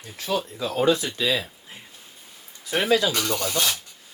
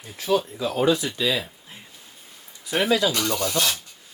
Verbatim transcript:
추워, 그러니까 어렸을 때 썰매장 놀러 가서